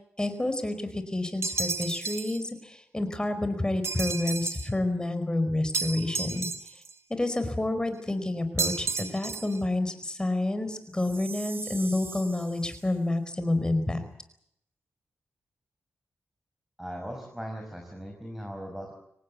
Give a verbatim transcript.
eco certifications for fisheries, and carbon credit programs for mangrove restoration. It is a forward thinking approach that combines science, governance, and local knowledge for maximum impact. I also find it fascinating how robotic